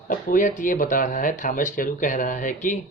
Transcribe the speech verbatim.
अब पोयट ये बता रहा है, थॉमस कैरो कह रहा है कि